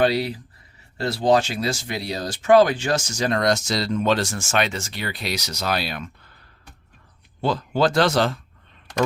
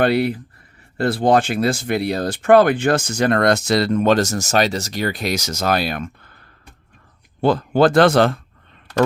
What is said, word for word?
Everybody that is watching this video is probably just as interested in what is inside this gear case as I am. What what does a